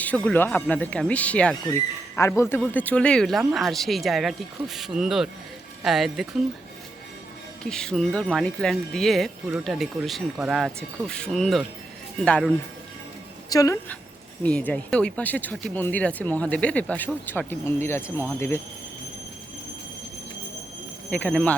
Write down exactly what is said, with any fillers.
দৃশ্যগুলো আপনাদেরকে আমি শেয়ার করি। আর বলতে বলতে চলে এলাম, আর সেই জায়গাটি খুব সুন্দর। দেখুন কি সুন্দর মানি প্ল্যান্ট দিয়ে পুরোটা ডেকোরেশন করা আছে, খুব সুন্দর, দারুণ। চলুন নিয়ে যাই। ওই পাশে ছটি মন্দির আছে মহাদেবের, এ পাশেও ছটি মন্দির আছে মহাদেবের। এখানে মা